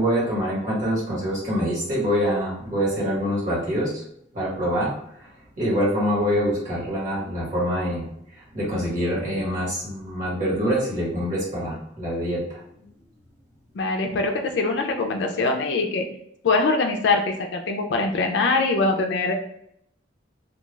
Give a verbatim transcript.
Voy a tomar en cuenta los consejos que me diste y voy a, voy a hacer algunos batidos para probar. Y de igual forma voy a buscar la, la forma de, de conseguir eh, más, más verduras y legumbres para la dieta. Vale, espero que te sirvan las recomendaciones y que puedas organizarte y sacar tiempo para entrenar y bueno, tener